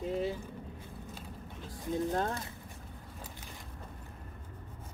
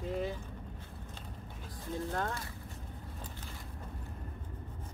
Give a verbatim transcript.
Oke, bismillah.